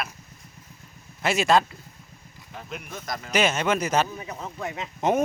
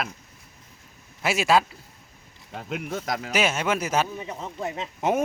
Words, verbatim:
ให้สิตัดเพิ่นตัดเต้ให้เพิ่นสิตัดโอ้